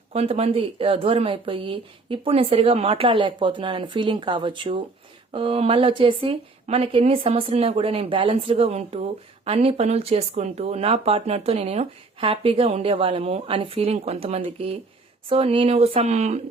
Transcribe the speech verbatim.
కొంతమంది దూరం అయిపోయి ఇప్పుడు నేను సరిగా మాట్లాడలేకపోతున్నానని ఫీలింగ్ కావచ్చు. మళ్ళీ వచ్చేసి మనకి ఎన్ని సమస్యలున్నా కూడా నేను బ్యాలెన్స్డ్ గా ఉంటూ అన్ని పనులు చేసుకుంటూ నా పార్ట్నర్ తో నేను హ్యాపీగా ఉండేవాళ్ళము అని ఫీలింగ్ కొంతమందికి. సో నేను సమ్